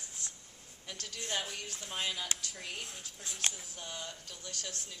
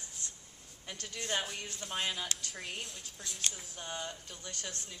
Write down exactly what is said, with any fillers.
And to do that, we use the Maya nut tree, which produces uh, delicious,